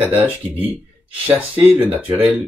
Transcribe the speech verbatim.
adage qui dit « chasser le naturel